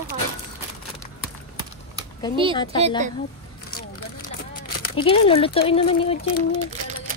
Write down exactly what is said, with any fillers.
Ganyan ata lahat. Oh, ganun lahat. Sige lang, lulutuin naman ni Eugene yan.